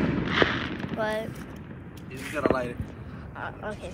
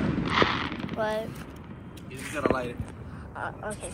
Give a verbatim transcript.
What? You just gotta light it. Uh, okay.